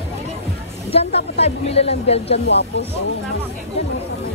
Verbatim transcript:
Diyan dapat tayo bumili ng Belgian waffles. Oh.